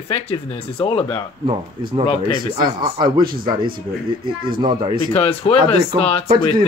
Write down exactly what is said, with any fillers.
effectiveness is all about. No, it's not rock, that easy. I, I, I wish it's that easy, but it, it, it's not that easy. Because whoever starts with